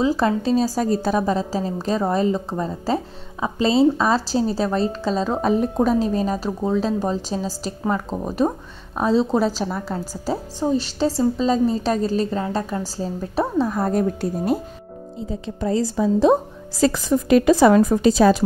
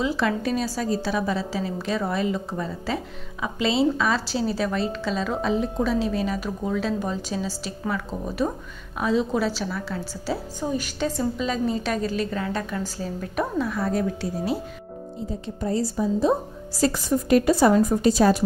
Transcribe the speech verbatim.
full continuous ಆಗಿ ಈ ತರ ಬರುತ್ತೆ ನಿಮಗೆ ರಾಯಲ್ ಲುಕ್ ಬರುತ್ತೆ ಆ ಪ್ಲೇನ್ ಆರ್ಚ್ ಏನಿದೆ ವೈಟ್ ಕಲರ್ ಅಲ್ಲಿ ಕೂಡ ನೀವು ಏನಾದರೂ ಗೋಲ್ಡನ್ ಬಾಲ್ ಚೈನ್ ಸ್ಟಿಕ್ ಮಾಡ್ಕೋಬಹುದು ಅದು ಕೂಡ ಚೆನ್ನಾಗಿ ಕಾಣಿಸುತ್ತೆ ಸೋ ಇಷ್ಟೇ ಸಿಂಪಲ್ ಆಗಿ ನೀಟ್ ಆಗಿರಲಿ ಗ್ರ್ಯಾಂಡ್ ಆಗಿ ಕಾಣಿಸಲಿ ಅಂದ್ಬಿಟ್ಟು ನಾನು ಹಾಗೆ ಬಿಟ್ಟಿದ್ದೀನಿ ಇದಕ್ಕೆ ಪ್ರೈಸ್ ಬಂದು six fifty to seven fifty charge